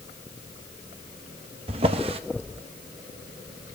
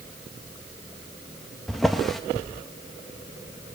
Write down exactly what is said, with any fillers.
(no speech)